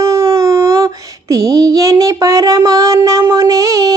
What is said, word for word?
తీయని పరమాన్నమునే